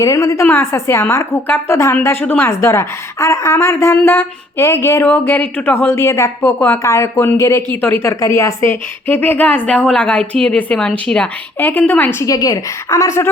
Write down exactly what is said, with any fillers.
এর মধ্যে তো মাছ আছে, আমার খুকার তো ধান্দা শুধু মাছ ধরা, আর আমার ধান্দা এ গের ও গের একটু টহল দিয়ে দেখবো কোন গেরে কী তরি তরকারি আছে। পেঁপে গাছ দেহ লাগাই থুয়ে দেশে মানসিরা, এ কিন্তু মানসিকে গের। আমার ছোটো